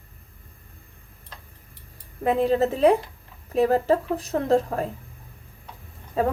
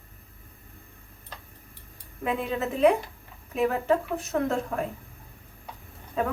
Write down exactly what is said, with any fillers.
ভ্যানিলাটা দিলে ফ্লেভারটা খুব সুন্দর হয় এবং